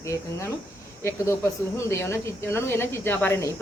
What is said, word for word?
ਪ੍ਰਤੀਗਾਨੂੰ ਇੱਕ ਦੋ ਪਸ਼ੂ ਹੁੰਦੇ ਉਹਨਾਂ ਚੀਜ਼ਾਂ ਉਹਨਾਂ ਨੂੰ ਇਹਨਾਂ ਚੀਜ਼ਾਂ ਬਾਰੇ ਨਹੀਂ